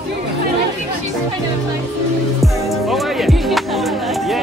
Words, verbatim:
I think she's kind of like... Oh, are you? Yeah.